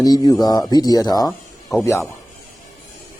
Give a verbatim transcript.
နီးပြုကအဖိထေယထာကောက်ပြပါ